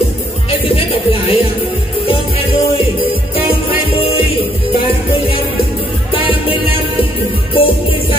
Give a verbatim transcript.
em xin phép đọc lại à. Con hai mươi, con hai mươi, ba mươi lăm, ba mươi lăm, bốn mươi sáu.